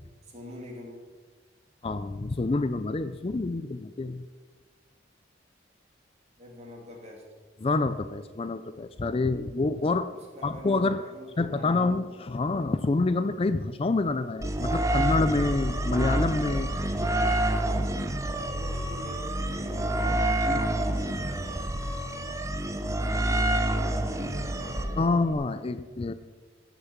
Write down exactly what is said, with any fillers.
सोनू निगम। हाँ सोनू निगम, अरे सोनू निगम को बनाते हैं one of the best, one of the best, one of the best. अरे वो, और आपको अगर शायद पता ना हो, हाँ सोनू निगम ने कई भाषाओं में गाना गाया, मतलब कन्नड़ में, मलयालम में। हाँ एक